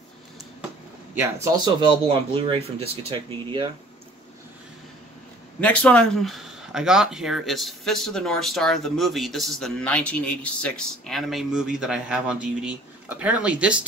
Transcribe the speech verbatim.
Yeah, it's also available on Blu-ray from Discotek Media. Next one I'm, I got here is Fist of the North Star, the movie. This is the nineteen eighty-six anime movie that I have on D V D. Apparently this